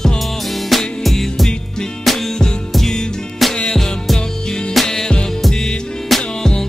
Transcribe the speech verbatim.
(no speech)